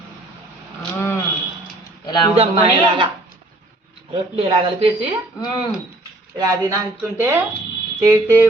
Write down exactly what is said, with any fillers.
ఇదమ్మా ఇలాగా రొట్టెలు ఇలా కలిపేసి ఇలా తినాలంటుంటే చేతి